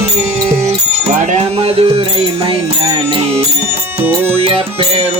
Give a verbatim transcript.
வடமதுரை மைந்தனை தூய பெரு